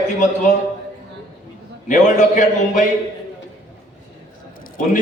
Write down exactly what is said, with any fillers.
व्यक्तिमत्व नेवळ डॉकयार्ड मुंबई